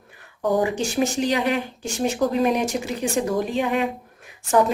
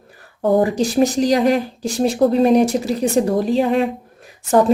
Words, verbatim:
और किशमिश लिया है, किशमिश को भी मैंने अच्छे तरीके से धो लिया है। साथ में